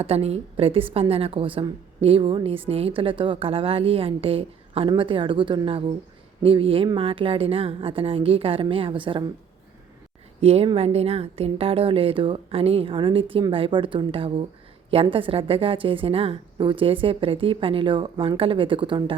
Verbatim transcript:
అతని ప్రతిస్పందన కోసం నీవు నీ స్నేహితులతో కలవాలి అంటే అనుమతి అడుగుతున్నావు. నీవు ఏం మాట్లాడినా అతని అంగీకారమే అవసరం. ఏం వండినా తింటాడో లేదో అని అనునిత్యం భయపడుతుంటావు. ఎంత శ్రద్ధగా చేసినా నువ్వు చేసే ప్రతి పనిలో వంకలు వెతుకుతుంటావు.